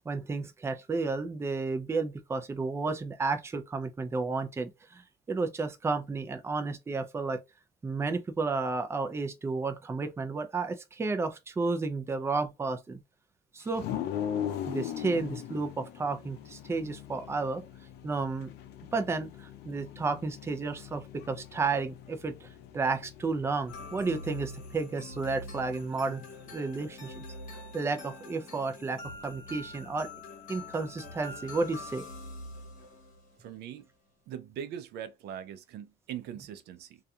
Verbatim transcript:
When things get real, they bail because it wasn't the actual commitment they wanted. It was just company, and honestly, I feel like many people are our age do want commitment, but are scared of choosing the wrong person. So they stay in this loop of talking stages forever, you know. um, But then the talking stage itself becomes tiring if it drags too long. What do you think is the biggest red flag in modern relationships? Lack of effort, lack of communication, or inconsistency? What do you say? For me, the biggest red flag is con- inconsistency.